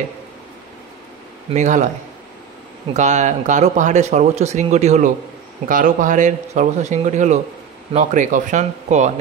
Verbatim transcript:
মেঘালয়। গারো পাহাড়ের সর্বোচ্চ শৃঙ্গটি হলো গারো পাহাড়ের সর্বোচ্চ শৃঙ্গটি হলো নকরেক। অপশান ক।